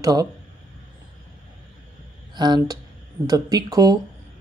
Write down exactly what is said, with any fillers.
top, and the picot